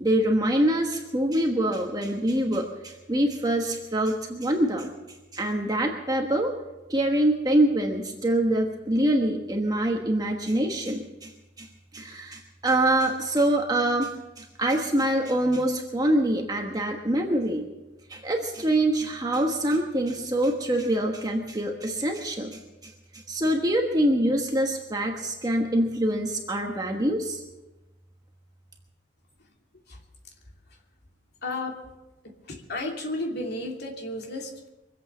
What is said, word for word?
They remind us who we were when we were we first felt wonder. And that pebble carrying penguins still live clearly in my imagination. Uh, so uh, I smile almost fondly at that memory. It's strange how something so trivial can feel essential. So, do you think useless facts can influence our values? Uh, I truly believe that useless